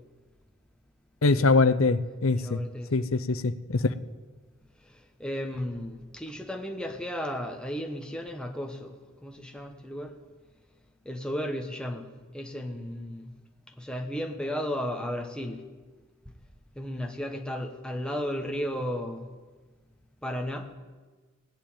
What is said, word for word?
El yaguareté, ese. Yaguareté. Sí, sí, sí, sí. Ese. Em, sí, yo también viajé a- ahí en Misiones a Coso. ¿Cómo se llama este lugar? El Soberbio se llama. Es en. O sea, es bien pegado a, a Brasil. Es una ciudad que está al, al lado del río Paraná.